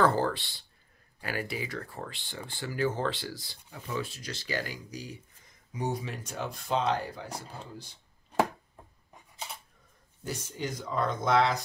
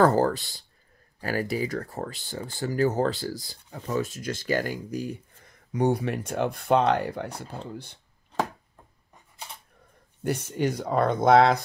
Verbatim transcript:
horse and a Daedric horse. So some new horses, opposed to just getting the movement of five, I suppose. This is our last